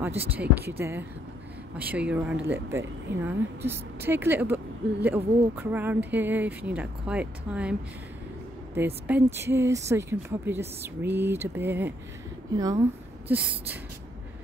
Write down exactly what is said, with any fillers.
I'll just take you there. I'll show you around a little bit, you know, just take a little bit, little walk around here if you need that quiet time. There's benches, so you can probably just read a bit, you know, just